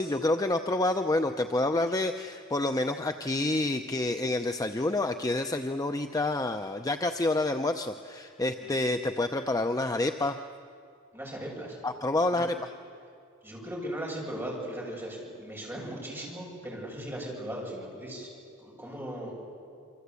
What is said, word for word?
Yo creo que no has probado, bueno, te puedo hablar de, por lo menos aquí, que en el desayuno, aquí es desayuno ahorita, ya casi hora de almuerzo, este, te puedes preparar unas arepas. Unas arepas. ¿Has probado las Yo, arepas? yo creo que no las he probado, fíjate, o sea, es- me suenan muchísimo, pero no sé si las he probado. Si me puedes, ¿cómo?